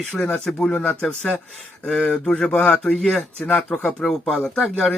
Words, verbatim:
Йшли на цибулю, на це все, дуже багато є, ціна трохи приупала. Так, для